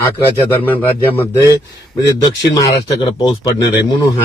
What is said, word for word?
अकराच्या दरम्यान राज्यामध्ये म्हणजे दक्षिण महाराष्ट्राकडे पाऊस पडणार आहे म्हणून